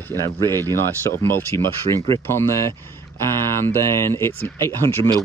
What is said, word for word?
you know, really nice sort of multi-mushroom grip on there. And then it's an eight hundred mil